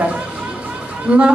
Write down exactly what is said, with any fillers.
No.